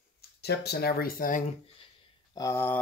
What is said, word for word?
tips and everything. Uh,